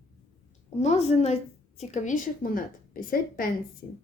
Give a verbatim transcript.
Одна з найцікавіших монет – п'ятдесят пенсі.